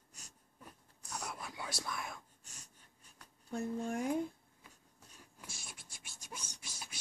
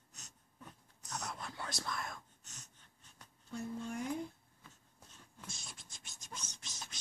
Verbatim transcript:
How about one more smile? One more?